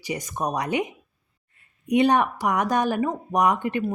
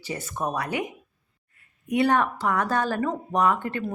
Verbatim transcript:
చేసుకోవాలి. ఇలా పాదాలను వాకిటి